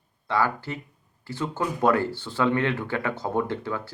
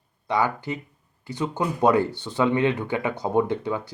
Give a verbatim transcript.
তার ঠিক কিছুক্ষণ পরে সোশ্যাল মিডিয়ায় ঢুকে একটা খবর দেখতে পাচ্ছি